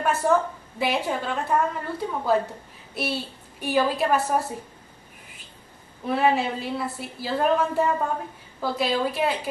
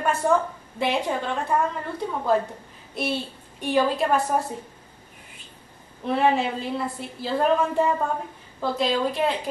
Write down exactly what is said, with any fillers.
Pasó, de hecho, yo creo que estaba en el último cuarto. Y, y yo vi que pasó así. Una neblina así. Yo se lo conté a papi porque yo vi que... que